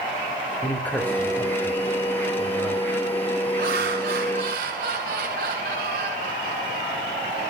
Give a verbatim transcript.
Incredible.